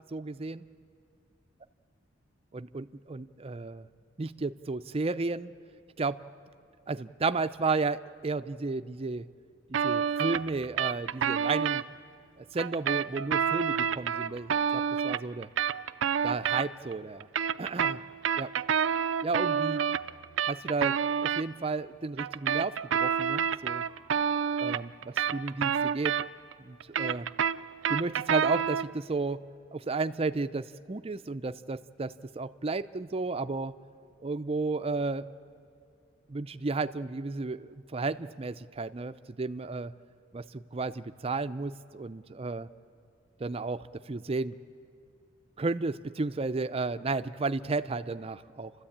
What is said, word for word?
so gesehen. Und und und, äh, nicht jetzt so Serien. Ich glaube also damals war ja eher diese diese diese Filme, äh, diese reinen Sender, wo wo nur Filme gekommen sind. Weil ich glaube, das war so der der Hype so, der ja. Ja, irgendwie hast du da auf jeden Fall den richtigen Nerv getroffen, ne, so, ähm, was Streamingdienste geht. Und, äh, du möchtest halt auch, dass sich das so auf der einen Seite, dass es gut ist und dass dass dass das auch bleibt und so, aber irgendwo, äh, wünschst du dir halt so 'ne gewisse Verhältnismäßigkeit, ne, zu dem, äh, was du quasi bezahlen musst und, äh, dann auch dafür sehen könntest, beziehungsweise, äh, na ja, die Qualität halt danach auch.